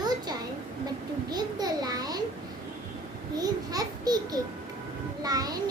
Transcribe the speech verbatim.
no choice but to give the lion his hefty kick. Lion